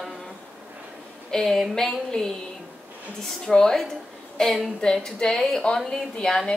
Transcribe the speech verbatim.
uh, mainly destroyed, and uh, today only the annex